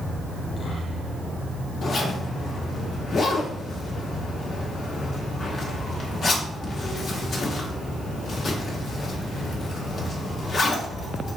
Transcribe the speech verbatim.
(no speech)